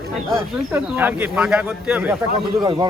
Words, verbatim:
পাকা করতে হবে।